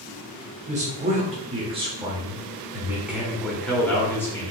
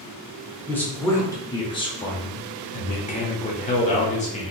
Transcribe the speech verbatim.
This grip, he exclaimed, and then Camp held out his hand.